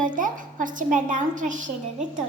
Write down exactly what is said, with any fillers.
കുറച്ച് ബദാം ക്രഷ് ചെയ്തത്